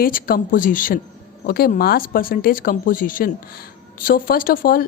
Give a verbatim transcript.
composition. Okay, mass percentage composition. So first of all,